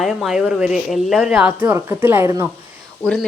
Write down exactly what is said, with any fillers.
പ്രായമായവർ വരെ എല്ലാവരും രാത്രി ഉറക്കത്തിലായിരുന്നു. ഒരു